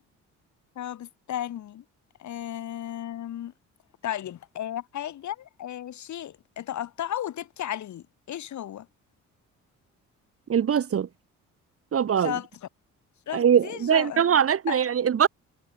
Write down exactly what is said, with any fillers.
طب استني. أم... طيب أه حاجة، أه شيء تقطعه وتبكي عليه، ايش هو؟ البصل طبعا. شاطرة. شفتي؟ أي- ده ش... ده معناتنا يعني البصل